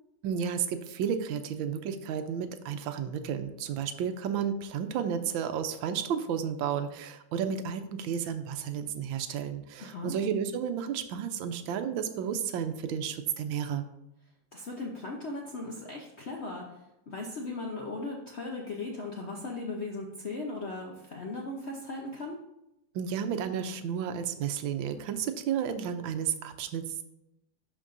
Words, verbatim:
Ja, es gibt viele kreative Möglichkeiten mit einfachen Mitteln. Zum Beispiel kann man Planktonnetze aus Feinstrumpfhosen bauen oder mit alten Gläsern Wasserlinsen herstellen. Und Aha. solche Lösungen machen Spaß und stärken das Bewusstsein für den Schutz der Meere. Das mit den Planktonnetzen ist echt clever. Weißt du, wie man ohne teure Geräte Unterwasserlebewesen zählen oder Veränderungen festhalten kann? Ja, mit einer Schnur als Messlinie kannst du Tiere entlang eines Abschnitts